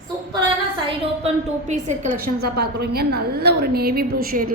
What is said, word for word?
சூப்பரான side open two piece set கலெக்ஷன்ஸாக பார்க்குறோங்க. நல்ல ஒரு நேவி ப்ளூ ஷேட்